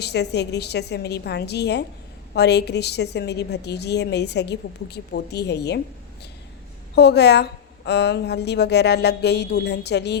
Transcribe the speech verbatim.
रिश्ते से, एक रिश्ते से मेरी भांजी है और एक रिश्ते से मेरी भतीजी है, मेरी सगी फूफू की पोती है। ये हो गया, हल्दी वगैरह लग गई, दुल्हन चली